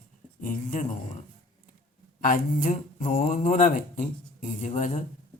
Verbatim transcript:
എൻ്റെ നൂറ്. അഞ്ച് നൂറ് കൂടെ വെട്ടി ഇരുപത്